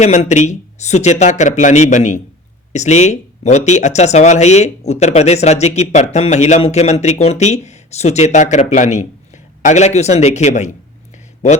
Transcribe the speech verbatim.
मंत्री सुचेता कृपलानी बनी? इसलिए बहुत ही अच्छा सवाल है ये। उत्तर प्रदेश राज्य की प्रथम महिला मुख्यमंत्री कौन थी? सुचेता कृपलानी। अगला क्वेश्चन देखिए भाई, बहुत